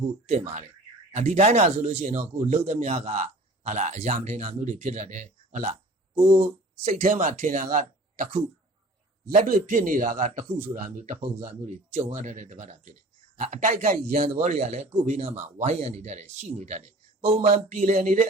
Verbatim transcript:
တင်ပါတယ်ဒီတိုင်းတာဆိုလို့ရှိရင်တော့ကိုလှုပ်သမျှကဟာလာအရာမထင်တာမျိုးတွေဖြစ်တတ်တယ်ဟုတ်လားကိုစိတ်ထဲမှာထင်တာကတစ်ခုလက်တွေ့ဖြစ်နေတာကတစ်ခုဆိုတာမျိုးတပုံစံမျိုးတွေကြုံရတဲ့တပတ်တာဖြစ်တယ်အတိုက်ခိုက်ရန်သဘောတွေကလည်းကိုဘေးနားမှာဝိုင်းရံနေတတ်တယ်ရှိနေတတ်တယ်ပုံမှန်ပြည်လည်နေတဲ့